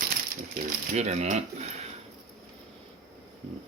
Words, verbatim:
if they're good or not.